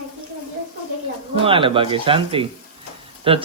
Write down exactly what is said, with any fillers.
શું હાલે બાકી શાંતિ?